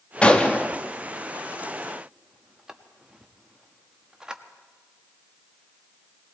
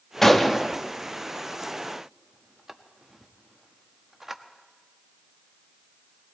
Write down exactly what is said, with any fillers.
(no speech)